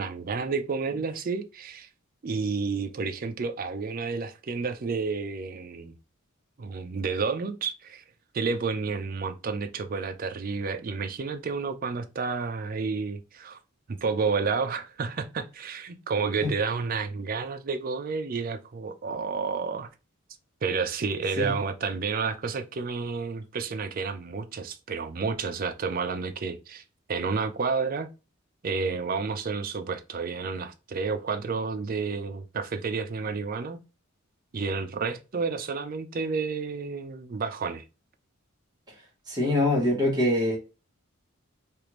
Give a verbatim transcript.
dan ganas de comerla así. Y, por ejemplo, había una de las tiendas de, mm, de donuts que le ponían un montón de chocolate arriba. Imagínate uno cuando está ahí un poco volado, como que te da unas ganas de comer y era como, oh. Pero sí, era Sí, como también una de las cosas que me impresionó, que eran muchas, pero muchas. O sea, estamos hablando de que en una cuadra, eh, vamos a hacer un supuesto, habían unas tres o cuatro de cafeterías de marihuana y el resto era solamente de bajones. sí, no, yo creo que